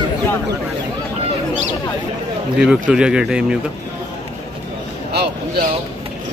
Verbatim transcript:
ये Victoria gate है MU का। आओ हम जाओ।